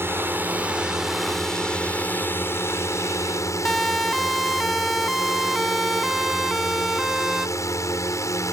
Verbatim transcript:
(no speech)